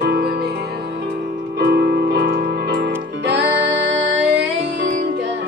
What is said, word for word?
There ain't got